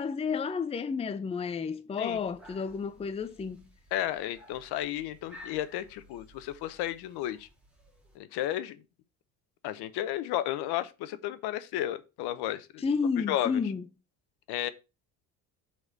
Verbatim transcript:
Fazer lazer mesmo, é esporte, ou alguma coisa assim. É, então sair, então, e até tipo, se você for sair de noite, a gente é, a gente é jovem, eu acho que você também parece ser, pela voz, somos Sim, jovens. sim. É,